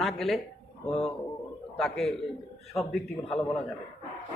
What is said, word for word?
না গেলে তাকে সব দিক থেকে ভালো বলা যাবে।